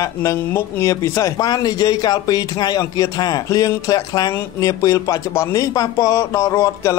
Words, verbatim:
nâng mục nghiệp bị say ban này dây cao pi ngay ông kia thả liêng thẹn khang nia pil pa chබon ní pa pol đo rọt